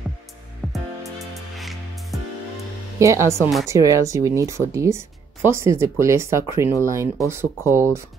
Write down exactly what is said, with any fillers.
Here are some materials you will need for this. First is the polyester crinoline, also called